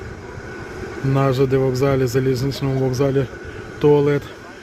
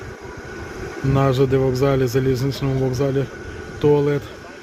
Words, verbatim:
На ЖД вокзалі, залізничному вокзалі туалет.